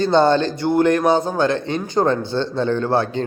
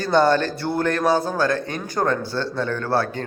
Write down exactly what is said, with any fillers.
നാല് ജൂലൈ മാസം വരെ ഇൻഷുറൻസ് നിലവിൽ ബാക്കിയുണ്ട്.